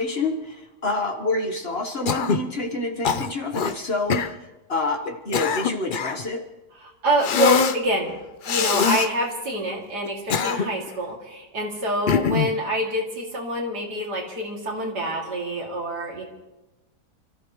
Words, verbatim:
uh, where you saw someone being taken advantage of? And if so, uh, you know, did you address it? Uh, well, again, you know, I have seen it, and especially in high school. And so when I did see someone maybe like treating someone badly or